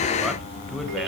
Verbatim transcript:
What? To advance.